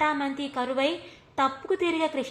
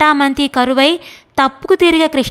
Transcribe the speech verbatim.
పట్టామంతి కరువై తప్పుకు తిరిగే కృష్ణ